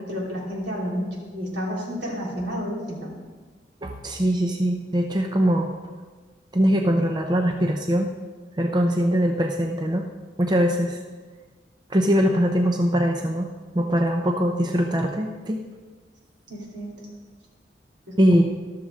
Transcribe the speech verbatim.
de lo que la gente habla mucho y está bastante relacionado, dicen, ¿no? Sí, sí, sí. De hecho es como tienes que controlar la respiración, ser consciente del presente, ¿no? Muchas veces, inclusive los pasatiempos son para eso, ¿no? Como para un poco disfrutarte, ¿sí? Es cierto. Y